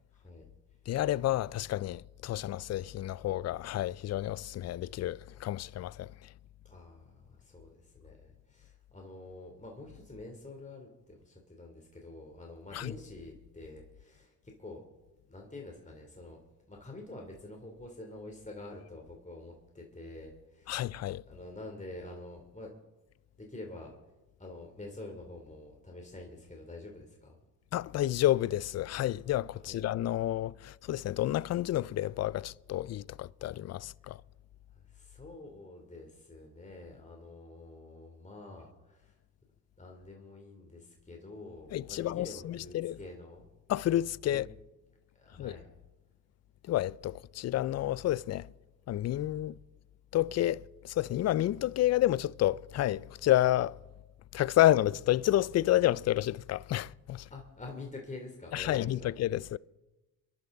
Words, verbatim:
はい。であれば、確かに当社の製品の方が、はい、非常にお勧めできるかもしれませんね。ああ、そうですね。あの、まあ、もう一つメンソールあるっておっしゃってたんですけど、あの、まあ、はい。電子って結構、なんていうんですかね、その、まあ、紙とは別の方向性の美味しさがあるとは僕は思ってて、はいはい。あの、なんで、あの、まあ、できれば、あの、メンソールの方も試したいんですけど、大丈夫ですか？あ、大丈夫です。はい。では、こちらの、そうですね、どんな感じのフレーバーがちょっといいとかってありますか？そうですね。あのまあ、なんでもいいんですけど、まあ、一できれば番おすすめフルーツしてる。系の、あ、フルーツ系。ドリンはい。はい。では、えっと、こちらの、そうですね、まあ、ミント系、そうですね、今、ミント系がでもちょっと、はい、こちら、たくさんあるので、ちょっと一度吸っていただいてもちょっとよろしいですか？申し訳あ、あ、ミント系ですか？わかはい、ミントりました。系です。